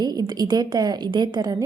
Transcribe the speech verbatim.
ಇದು ಇದೇ ತ ಇದೇ ಥರನೇ